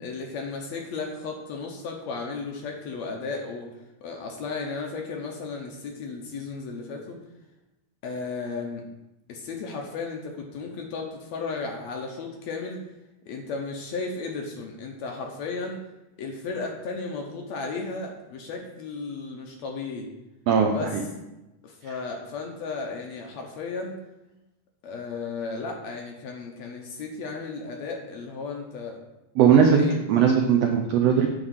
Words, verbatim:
اللي كان ماسك لك خط نصك وعامل له شكل واداء و... اصلا يعني انا فاكر مثلا السيتي السيزونز اللي فاتوا. آم، السيتي حرفيا انت كنت ممكن تقعد تتفرج على شوط كامل، انت مش شايف ادرسون، انت حرفيا الفرقة التانية مضغوط عليها بشكل مش طبيعي. اه ده حقيقي. بس ف... فانت يعني حرفيا آه لا يعني كان كان السيتي عامل اداء اللي هو انت انت بمناسبة ايه. بمناسبة انك بتقول رودري،